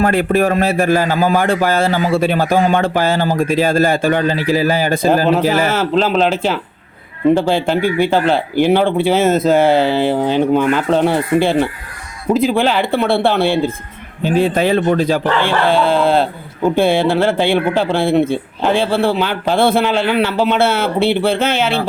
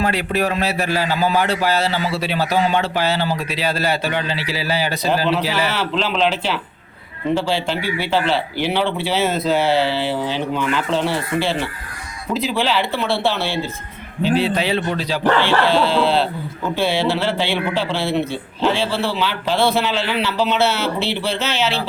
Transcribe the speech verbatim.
மாடு எப்படி வரும்னே தெரியல. நம்ம மாடு பாயாத நமக்கு தெரியும், மற்றவங்க மாடு பாயாத நமக்கு தெரியாதுல்ல. தொழிலாளர் நிக்கல எல்லாம் இடத்துல நிக்கல புல்லாம்பல அடைச்சான். இந்த தம்பி போய்த்தாப்புல என்னோட பிடிச்சவன் எனக்கு மாப்பிள்ள வேணும் சுண்டியாருனேன் பிடிச்சிட்டு போயில அடுத்த மாடு வந்து அவனை ஏந்திரிச்சு இந்த தையல் போட்டுச்சு. அப்போ விட்டு எந்த நேரத்தில் தையல் போட்டு அப்புறம் இது இருந்துச்சு. அதே வந்து மா பதவச நாள் என்னன்னு நம்ம மாடு பிடிக்கிட்டு போயிருக்கான். யாரையும்